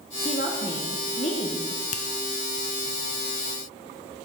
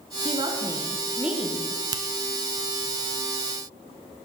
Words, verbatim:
He wrote me. Me.